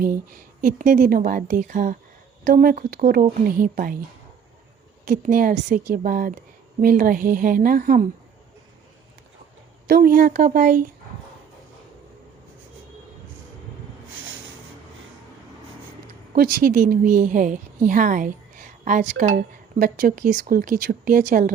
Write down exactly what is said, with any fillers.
भी इतने दिनों बाद देखा तो मैं खुद को रोक नहीं पाई। कितने अरसे के बाद मिल रहे हैं ना हम। तुम यहाँ कब आई? कुछ ही दिन हुए हैं यहाँ आए। आजकल बच्चों की स्कूल की छुट्टियाँ चल